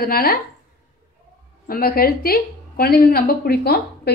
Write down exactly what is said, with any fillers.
அதனால நம்ம ஹெல்த்தி குழந்தைங்களுக்கு ரொம்ப பிடிக்கும்.